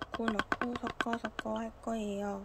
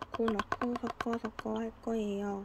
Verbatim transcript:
고 넣고 섞어 섞어 할 거예요.